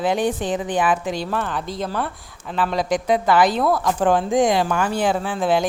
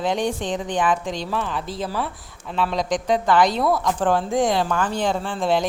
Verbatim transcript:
வேலையை செய்கிறது யார் தெரியுமா? அதிகமாக நம்மளை பெற்ற தாயும் அப்புறம் வந்து மாமியார் தான் இந்த வேலையை